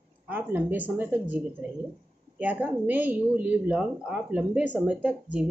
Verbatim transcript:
आप लंबे समय तक जीवित रहिए। क्या कहा? मे यू लिव लॉन्ग, आप लंबे समय तक जीवित